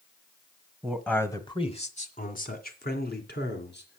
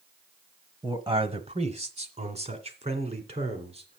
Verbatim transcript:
Or are the priests on such friendly terms